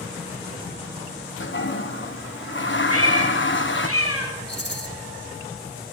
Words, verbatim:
(no speech)